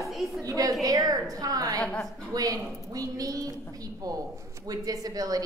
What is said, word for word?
You know, there are times when we need people with disabilities